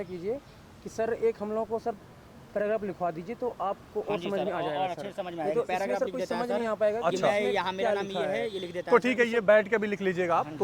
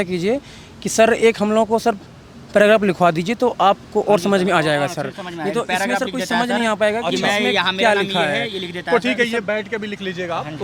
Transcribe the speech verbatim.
कीजिए कि सर एक हम लोगों को सर पैराग्राफ लिखवा दीजिए तो आपको और समझ में आ जाएगा सर। ये तो इसमें सर कुछ समझ नहीं आ पाएगा कि इसमें क्या लिखा है। तो ठीक है, ये बैठ के भी लिख लीजिएगा आप।